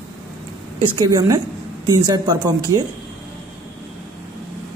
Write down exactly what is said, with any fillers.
इसके भी हमने तीन सेट परफॉर्म किए।